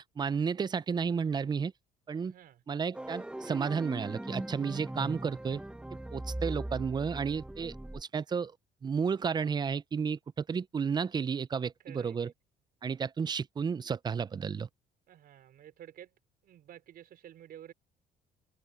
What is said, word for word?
मान्यतेसाठी नाही म्हणणार मी हे, पण हं. मला एक त्यात समाधान मिळालं, की अच्छा मी जे काम करतोय ते पोहोचतंय लोकांमुळं आणि ते पोहोचण्याचं मूळ कारण हे आहे, की मी कुठेतरी तुलना केली एका खरं व्यक्तीबरोबर की. आणि त्यातून शिकून स्वतःला बदललं. हां, म्हणजे थोडक्यात बाकीच्या सोशल मीडियावर